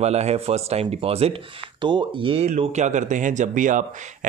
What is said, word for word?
वाला है first time deposit. तो ये लोग क्या करते हैं, जब भी आप